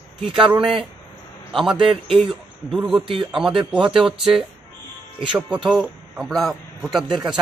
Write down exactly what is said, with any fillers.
কি কারণে আমাদের এই দুর্গতি আমাদের পোহাতে হচ্ছে, এসব কথাও আমরা ভোটারদের কাছে